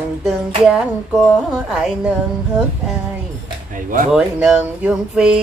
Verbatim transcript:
Từng gian có ai nâng hết ai. Hay quá. Hội nâng dương phi